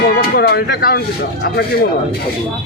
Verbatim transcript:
এটা কারণ কি আপনার কি মনে হয়?